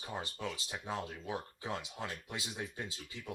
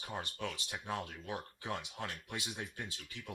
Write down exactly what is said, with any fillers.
Cars, boats, technology, work, guns, hunting, places they've been to, people